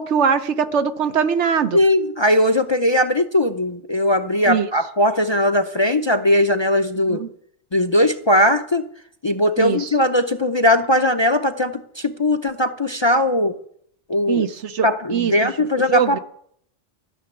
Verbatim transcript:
que o ar fica todo contaminado. Sim. Aí hoje eu peguei e abri tudo. Eu abri a, a Isso, porta, a janela da frente, abri as janelas do, dos dois quartos e botei o isso, ventilador, tipo, virado para a janela para tempo, tipo, tentar puxar o, o isso, Jo- pra isso, dentro Jo- para jogar para. Job.